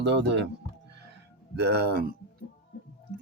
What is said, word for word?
Although the the